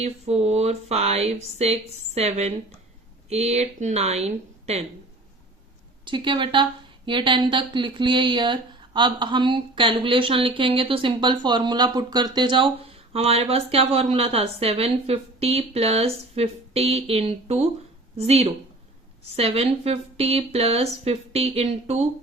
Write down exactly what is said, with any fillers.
four, five, six, seven, eight, nine, ten। ठीक है बेटा, ये टेन तक लिख लिए ईयर। अब हम कैलकुलेशन लिखेंगे तो सिंपल फॉर्मूला पुट करते जाओ। हमारे पास क्या फॉर्मूला था, seven fifty plus fifty into zero, seven fifty plus fifty into